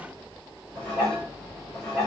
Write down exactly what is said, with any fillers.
(no speech)